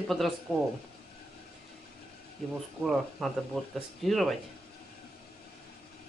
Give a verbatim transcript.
подростковым. Его скоро надо будет кастрировать.